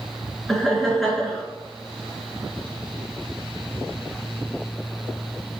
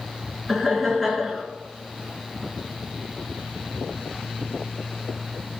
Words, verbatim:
(no speech)